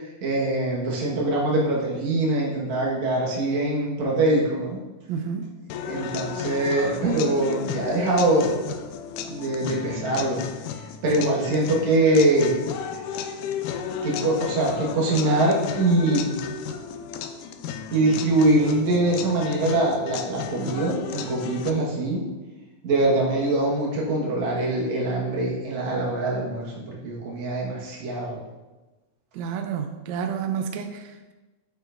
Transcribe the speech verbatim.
eh, doscientos gramos de proteína, intentaba que quedara así bien proteico, ¿no? Uh-huh. Entonces, pero ya he dejado de, de pesarlo, pero igual siento que, que, o sea, que cocinar y, y distribuir de esa manera la, la, la comida, en comidas así, de verdad me ha ayudado mucho a controlar el, el hambre en la, a la hora del almuerzo, porque yo comía demasiado. Claro, claro, además que